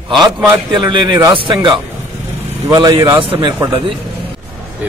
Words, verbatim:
ఆత్మహత్యలు లేని రాష్ట్రంగా ఇవాళ ఈ రాష్ట్రం ఏర్పడ్డది.